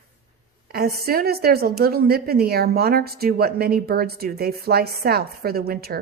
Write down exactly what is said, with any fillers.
As soon as there's a little nip in the air, monarchs do what many birds do. They fly south for the winter.